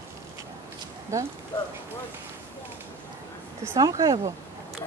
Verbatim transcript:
Да? Ты самка его?